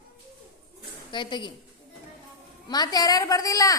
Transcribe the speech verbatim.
ಕೈ ತೆಗಿ. ಮತ್ತೆ ಯಾರ್ಯಾರು ಬರ್ದಿಲ್ಲ?